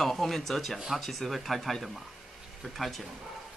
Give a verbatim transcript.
我后面折起来，它其实会开开的嘛，会开起来。